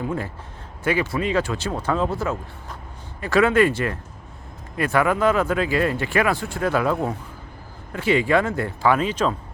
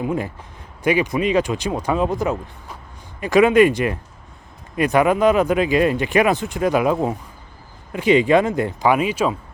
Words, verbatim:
때문에 되게 분위기가 좋지 못한가 보더라고요. 그런데 이제 다른 나라들에게 이제 계란 수출해 달라고 이렇게 얘기하는데 반응이 좀